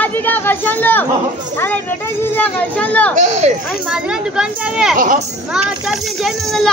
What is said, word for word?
का कर्षण लो अरे बेटा जी का कर्षण लो आणि माझ्या दुकान पे आहे मां सब दिन जय मंगल